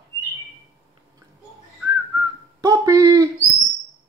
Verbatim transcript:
Puppy!